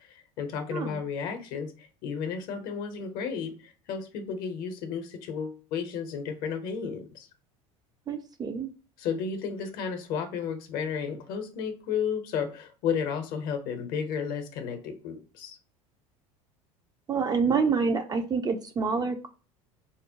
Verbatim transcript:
And talking about Oh, reactions, even if something wasn't great, helps people get used to new situations and different opinions. I see. So, do you think this kind of swapping works better in close knit groups, or would it also help in bigger, less connected groups? Well, in my mind, I think in smaller